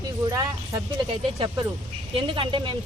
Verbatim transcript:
కూడా సభ్యులకైతే చెప్పరు. ఎందుకంటే మేము